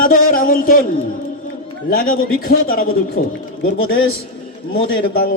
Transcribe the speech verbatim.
আদর আমন্ত্রণ লাগাবো বৃক্ষ তারাবো দুঃখ গর্ব দেশ মোদের বাংলা।